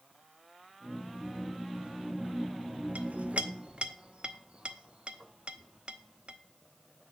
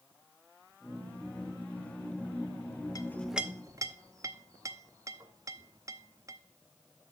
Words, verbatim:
(no speech)